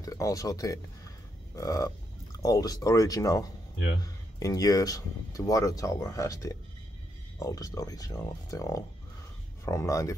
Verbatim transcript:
Also the uh, oldest original yeah. in years. The water tower has the oldest original of them all from nineteen